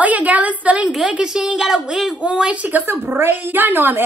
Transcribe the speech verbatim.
Oh, your girl is feeling good because she ain't got a wig on. She got some braids. Y'all know I'm